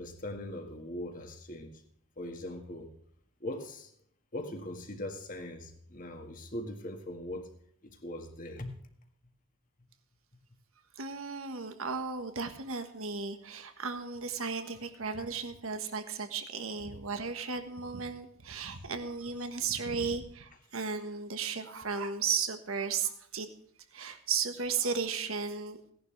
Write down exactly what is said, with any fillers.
understanding of the world has changed. For example, what what we consider science now is so different from what it was then. Mm, oh, definitely. Um, the scientific revolution feels like such a watershed moment in human history, and the shift from supersti- superstition